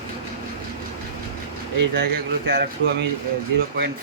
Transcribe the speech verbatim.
এই জায়গাগুলোতে আর একটু আমি জিরো পয়েন্ট